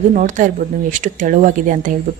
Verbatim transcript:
ಇದು ನೋಡ್ತಾ ಇರ್ಬೋದು ನೀವು ಎಷ್ಟು ತೆಳುವಾಗಿದೆ ಅಂತ ಹೇಳ್ಬಿಟ್ಟು.